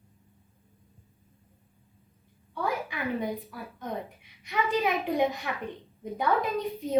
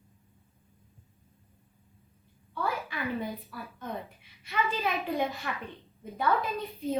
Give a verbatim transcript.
All animals on earth have the right to live happily without any fear